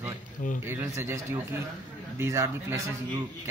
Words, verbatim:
So it will suggest you ki these are the places you